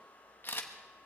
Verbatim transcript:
(no speech)